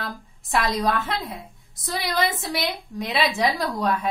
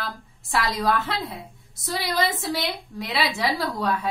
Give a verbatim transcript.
शालिवाहन है। सूर्यवंश में मेरा जन्म हुआ है।